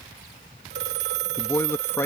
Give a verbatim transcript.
The boy looked frightened.